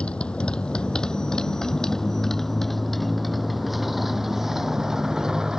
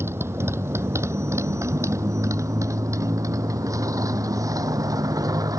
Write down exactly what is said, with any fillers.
(no speech)